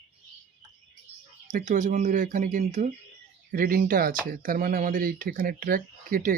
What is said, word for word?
দেখতে পাচ্ছ বন্ধুরা এখানে কিন্তু রিডিংটা আছে, তার মানে আমাদের এইখানে ট্র্যাক কেটে